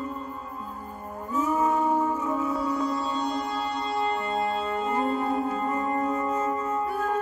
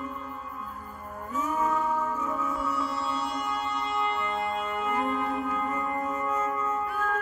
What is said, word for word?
(no speech)